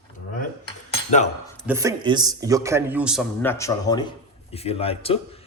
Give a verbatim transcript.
All right. Now, the thing is, you can use some natural honey if you like to.